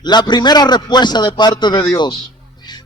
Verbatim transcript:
La primera respuesta de parte de Dios